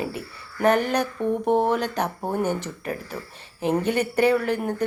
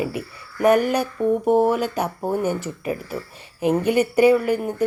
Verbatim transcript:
വേണ്ടി നല്ല പൂ പോലത്തെ അപ്പവും ഞാൻ ചുട്ടെടുത്തു. എങ്കിൽ ഇത്രയേ ഉള്ളൂ ഇന്നത്തെ